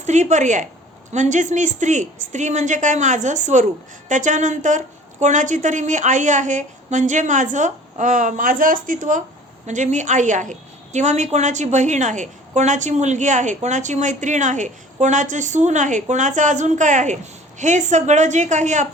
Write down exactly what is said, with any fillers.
स्त्री पर्याय म्हणजेच मी स्त्री, स्त्री म्हणजे काय माझं स्वरूप. त्याच्यानंतर कोणाची तरी मी आई आहे म्हणजे माझं माझं अस्तित्व म्हणजे मी आई आहे. किंवा मी कोणाची बहीण आहे, कोणाची मुलगी आहे, कोणाची मैत्रीण आहे, कोणाची सून आहे, कोणाचं अजून काय आहे, हे सगळं जे काही